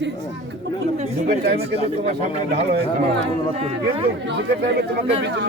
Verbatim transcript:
বুকের টাইমে কিন্তু তোমার সামনে ঢাল হয়ে কিন্তু বুকের টাইমে তোমাকে